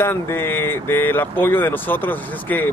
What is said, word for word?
de, del apoyo de nosotros, es que